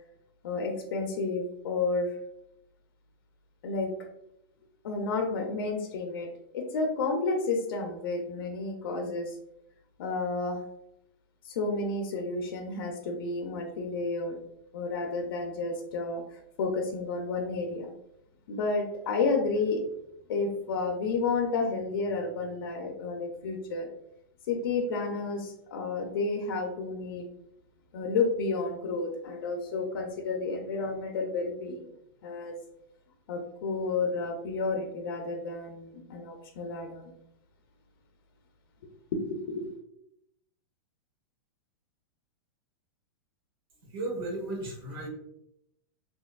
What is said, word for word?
uh, expensive or like uh, not ma- mainstream yet. It's a complex system with many causes. Uh, so many solution has to be multi-layered or rather than just uh, focusing on one area. But I agree, if uh, we want a healthier urban life, uh, like future, city planners uh, they have to need uh, look beyond growth and also consider the environmental well-being as a core uh, priority rather than an optional add-on. You are very much right.